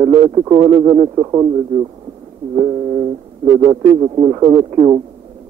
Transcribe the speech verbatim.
לא הייתי קורא לזה ניצחון בדיוק. ולדעתי זאת מלחמת קיום.